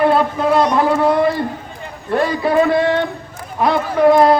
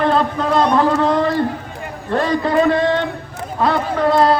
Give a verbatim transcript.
আপনারা ভালো নয়, এই কারণে আপনারা